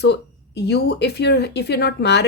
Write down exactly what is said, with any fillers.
So you, if you're if you're not married,